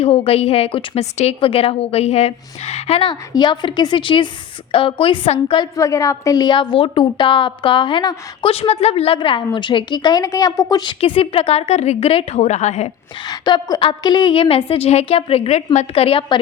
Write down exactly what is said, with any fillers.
हो गई है, कुछ मिस्टेक वगैरह हो गई है है ना, या फिर किसी चीज़ कोई संकल्प वगैरह आपने लिया वो टूटा आपका, है ना, कुछ मतलब लग रहा है मुझे कि कहीं ना कहीं आपको कुछ किसी प्रकार का रिग्रेट हो रहा है। तो आपको आपके लिए ये मैसेज है कि आप रिग्रेट मत करिए, आप